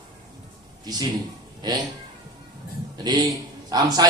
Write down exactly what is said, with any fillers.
di sini, ya. Jadi saham saya